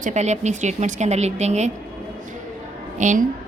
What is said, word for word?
सबसे पहले अपनी स्टेटमेंट्स के अंदर लिख देंगे इन